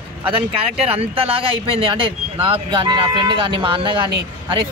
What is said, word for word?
అతని క్యారెక్టర్ అంతలాగా అయిపోయింది. అంటే నాకు కానీ నా ఫ్రెండ్ కానీ మా అన్న కానీ అరే